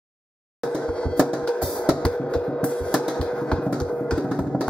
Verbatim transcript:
(no speech)